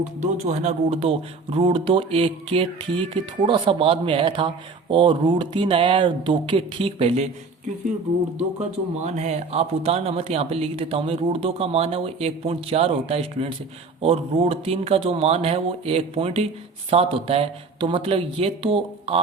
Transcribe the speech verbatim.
दो जो है ना रूट दो रूट दो एक के ठीक थोड़ा सा बाद में आया था और रूट तीन आया दो के ठीक पहले, क्योंकि रूट दो का जो मान है आप उतारना मत, यहाँ पे लिख देता हूँ मैं। रूट दो का मान है वो एक पॉइंट चार होता है स्टूडेंट्स, और रूट तीन का जो मान है वो एक पॉइंट सात होता है। तो मतलब ये तो